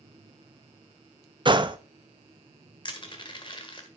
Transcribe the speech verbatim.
(no speech)